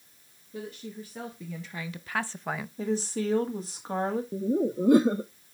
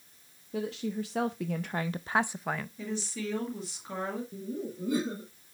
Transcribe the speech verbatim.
so that she herself began trying to pacify him. It is sealed with scarlet. Ooh.